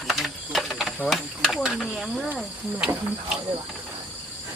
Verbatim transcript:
ปวดแหนมเลยหลายกินเขาเลยว่ะ